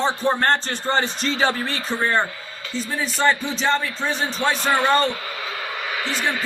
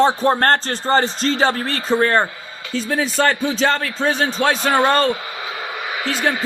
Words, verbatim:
hardcore matches throughout his G W E career. He's been inside Punjabi prison twice in a row. He's going to